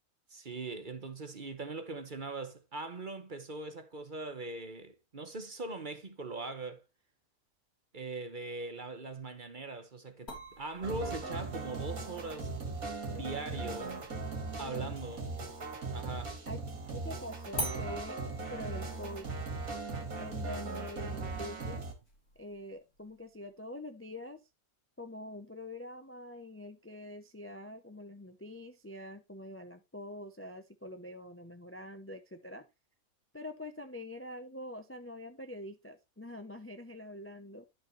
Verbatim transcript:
Sí, entonces, y también lo que mencionabas, AMLO empezó esa cosa de, no sé si solo México lo haga, eh, de la- las mañaneras, o sea que AMLO se echaba como dos horas diario hablando. Ajá. Ay, ¿qué te pasó? Fue por el COVID, en donde Duque, eh, como que hacía todos los días como un programa en el que decía como las noticias, cómo iban las cosas, si Colombia iba o no mejorando, etcétera. Pero pues también era algo, o sea, no habían periodistas, nada más era él hablando.